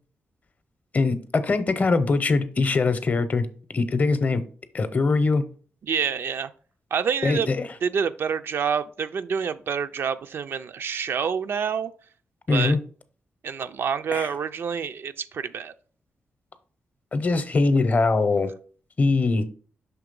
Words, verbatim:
And I think they kind of butchered Ishida's character. I think his name uh, Uryu. Yeah, yeah. I think they They, did they, they did a better job. They've been doing a better job with him in the show now, but hmm in the manga originally, it's pretty bad. I just hated how he